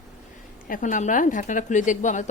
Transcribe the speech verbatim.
এখন আমরা ঢাকনাটা খুলে দেখবো আমাদের